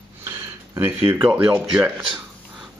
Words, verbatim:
And if you've got the object